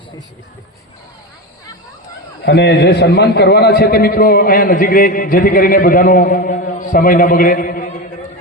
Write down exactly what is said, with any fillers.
અને જે સન્માન કરવાના છે તે મિત્રો અહીંયા નજીક રહે, જેથી કરીને બધાનો સમય ન બગડે.